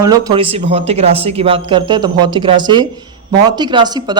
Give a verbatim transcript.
हम लोग थोड़ी सी भौतिक राशि की बात करते हैं। तो भौतिक राशि भौतिक राशि पदार्थ